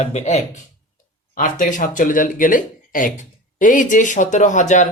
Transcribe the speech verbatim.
থাকবে এক, আট থেকে সাত চলে গেলে এক। এই যে সতেরো হাজার